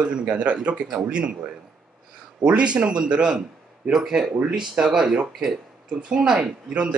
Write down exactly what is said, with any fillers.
주는 게 아니라 이렇게 그냥 올리는 거예요. 올리시는 분들은 이렇게 올리시다가 이렇게 좀 속 라인 이런 데